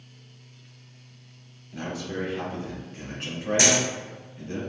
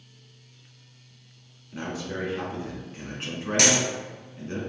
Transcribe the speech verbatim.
And I was very happy then, and I jumped right out. Ended up